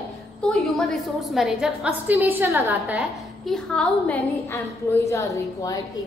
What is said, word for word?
तो human resource manager estimation लगाता है कि how many employees are required in